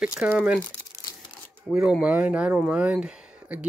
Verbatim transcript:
it coming. We don't mind. I don't mind. Again.